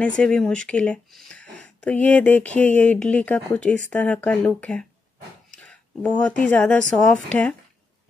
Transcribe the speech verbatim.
से भी मुश्किल है। तो ये देखिए, ये इडली का कुछ इस तरह का लुक है, बहुत ही ज़्यादा सॉफ्ट है